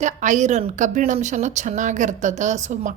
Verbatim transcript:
ಮತ್ತು ಐರನ್ ಕಬ್ಬಿಣಾಂಶನ ಚೆನ್ನಾಗಿರ್ತದೆ. ಸೊ